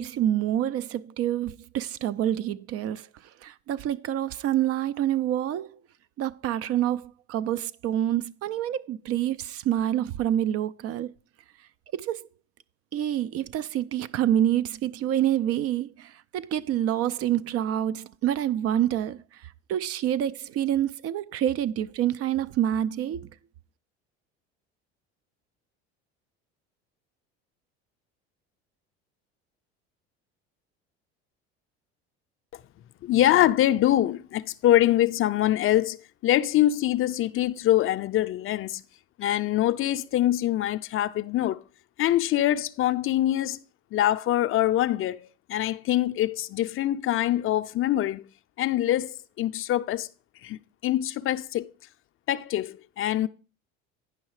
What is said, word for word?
It's more receptive to stubble details. The flicker of sunlight on a wall, the pattern of cobblestones, or even a brief smile from a local. It's a hey, if the city communicates with you in a way that get lost in crowds, but I wonder, do shared experience ever create a different kind of magic? Yeah, they do. Exploring with someone else lets you see the city through another lens and notice things you might have ignored and shared spontaneous laughter or wonder. And I think it's different kind of memory and less introspec- introspective and